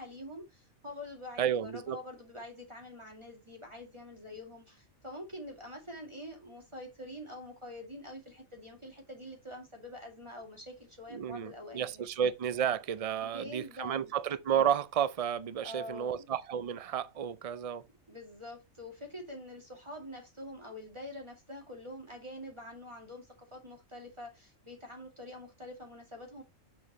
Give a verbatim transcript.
عليهم، هو برضه بيبقى عايز أيوه يجرّبها، هو بالضبط. برضه بيبقى عايز يتعامل مع الناس دي، يبقى عايز يعمل زيّهم، فممكن نبقى مثلًا إيه، مسيطرين أو مقيّدين أوي في الحتّة دي، ممكن الحتّة دي اللي بتبقى مسببة أزمة أو مشاكل شوية في بعض إمم، الأوقات يحصل يعني. شوية نزاع كده، دي كمان بالضبط. فترة مراهقة، فبيبقى شايف إن هو آه. صح ومن حقه وكذا و بالضبط، وفكرة إن الصحاب نَفْسهم أو الدايرة نَفْسها كلّهم أجانب عنّه، عندهم ثقافات مختلفة، بيتعاملوا بطريقة مختلفة، مناسباتهم